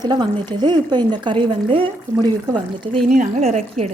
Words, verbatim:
இதில் வந்துட்டது. இப்போ இந்த கறி வந்து முடிவுக்கு வந்துட்டது. இனி நாங்கள் இறக்கி எடு